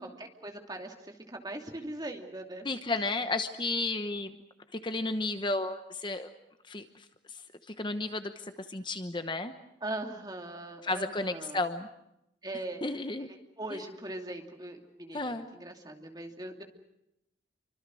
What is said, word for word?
Qualquer coisa parece que você fica mais feliz ainda, né. Fica, né, acho que fica ali no nível você fi f fica no nível do que você tá sentindo, né. Aham, Faz a aham. conexão. É, hoje, por exemplo, menina, é muito Hã. engraçado, né, mas eu eu